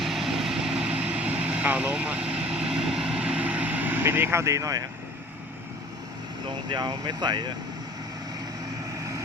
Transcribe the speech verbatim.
ข้าวล้มอ่ะปีนี้ข้าวดีหน่อยครับลงยาวไม่ใส่